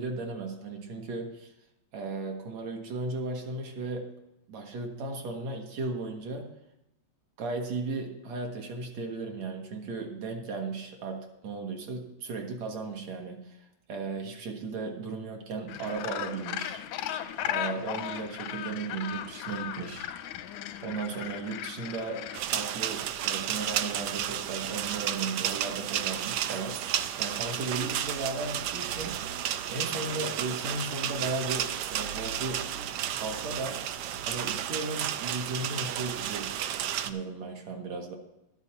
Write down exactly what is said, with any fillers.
denemez. Hani çünkü e, kumara üç yıl önce başlamış ve başladıktan sonra iki yıl boyunca gayet iyi bir hayat yaşamış diyebilirim yani. Çünkü denk gelmiş artık ne olduysa sürekli kazanmış yani. E, hiçbir şekilde durum yokken araba alabilmiş. E, olmayacak şekilde ne bileyim yurt dışına gitmiş. Ondan sonra yurt dışında farklı e, kumarhanelerde çok fazla onunla oynamış, oralarda kazanmış falan. Yani kanka böyle bir şey beraber gittiği için en sonunda ölçünün sonunda bayağı bir e, borcu kalsa da hani iki yılın yüzünü nasıl düşünüyorum ben şu an biraz da.